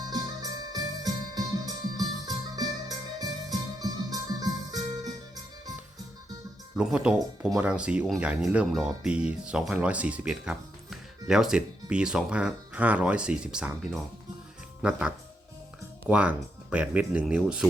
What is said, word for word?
หลวงพ่อโตพรหมรังสีองค์ใหญ่นี้เริ่มหล่อปีสองพันหนึ่งร้อยสี่สิบเอ็ดครับแล้วเสร็จปีสองพันห้าร้อยสี่สิบสามพี่น้องหน้าตักกว้างแปดเมตรหนึ่งนิ้วสูง